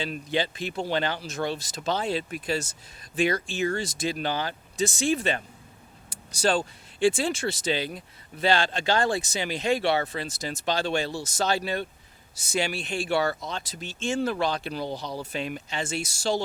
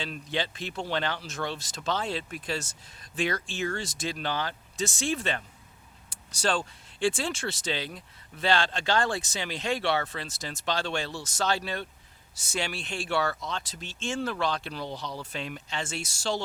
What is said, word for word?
And yet people went out in droves to buy it because their ears did not deceive them. So it's interesting that a guy like Sammy Hagar, for instance, by the way, a little side note, Sammy Hagar ought to be in the Rock and Roll Hall of Fame as a solo